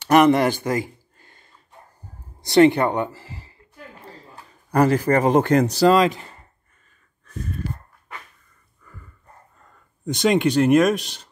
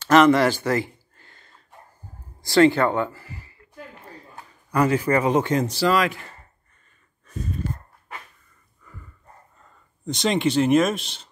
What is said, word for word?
And there's the sink outlet. And if we have a look inside, the sink is in use.